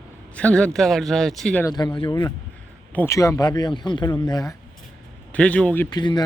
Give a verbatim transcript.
생선대가리 사서 찌개로 담아줘. 오늘 복숭아 밥이랑 형편없네. 돼지고기 비린내